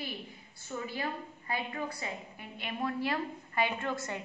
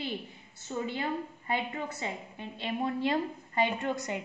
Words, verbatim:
Three, sodium hydroxide and ammonium hydroxide.